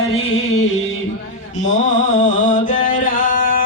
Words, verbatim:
मोगरा